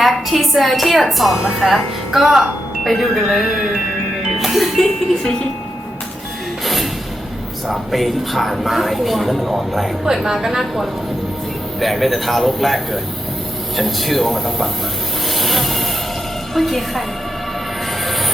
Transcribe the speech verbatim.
แอปทีเซอร์ที่สองนะคะก็ไปดูกันเลยสามปีที่ผ่านมาผีนั่นมันอ่อนแรงเปิดมาก็น่ากลัวแดกได้แต่ทารกแรกเกิดฉันเชื่อว่ามันต้องกลับมาเมื่อกี้ใคร